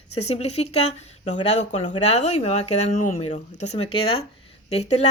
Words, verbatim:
Se simplifica los grados con los grados y me va a quedar un número. Entonces me queda de este lado